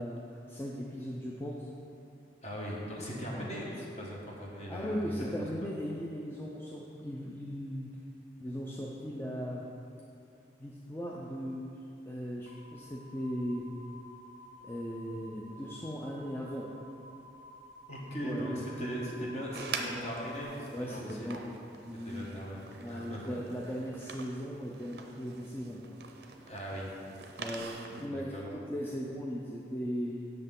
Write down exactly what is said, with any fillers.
cinq épisodes, je pense. Ah oui, oui, c'est terminé et, et ils ont sorti, ils, ils- ils ont sorti la, l'histoire de, euh, je pense que c'était euh, deux cents années avant. Voilà. Ouais, c'était bien. Hum, ouais, la, la dernière saison était un peu décevante. Ouais, on a dit toutes les saisons, ils étaient